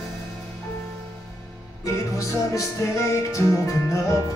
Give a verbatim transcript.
It was a mistake to open up